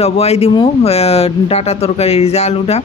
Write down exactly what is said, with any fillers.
বয় দিমু ডাটা তরকারি জাল উঠা